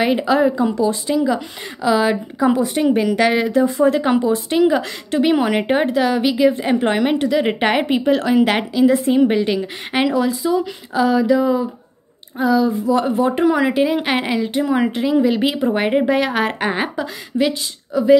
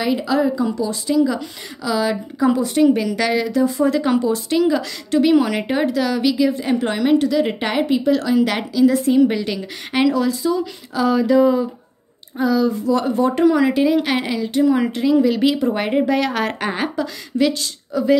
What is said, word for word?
a composting uh, composting bin. That the for the composting uh, to be monitored, the we give employment to the retired people in that in the same building, and also uh, the Uh, water monitoring and electricity monitoring will be provided by our app, which will